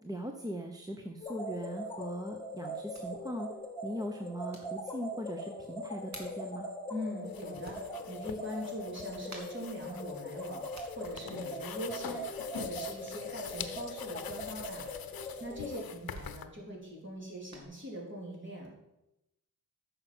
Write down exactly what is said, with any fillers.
了解食品溯源和养殖情况，你有什么途径或者是平台的推荐吗？嗯，有的，你可以关注像是中粮我来网，或者是美国优鲜，或者是一些大型超市的官方 app。那这些平台呢，就会提供一些详细的供应链。